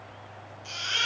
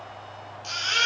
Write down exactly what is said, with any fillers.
(no speech)